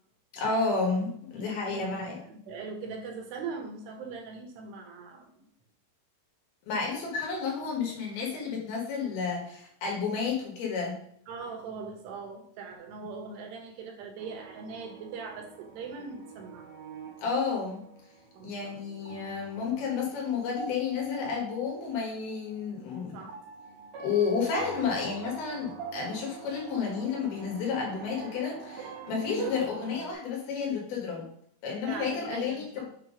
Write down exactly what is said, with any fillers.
اه، دي حقيقة معايا. بقاله كده كذا سنة مسا كل أغانيه مسمعة. مع ان سبحان الله هو مش من الناس اللي بتنزل آه، ألبومات وكده. اه خالص، اه فعلا هو هو الأغاني كده فردية، إعلانات بتاع، بس دايما متسمعة. اه، اه صح. يعني آه، ممكن مثلا مغني تاني ينزل ألبوم وما ي... صح. و- وفعلا ما يعني مثلا بشوف كل المغنيين لما بينزلوا ألبومات وكده، ما فيش غير أغنية واحدة بس هي اللي بتضرب، انما بقية فعلا اه الأغاني انت، بالظبط.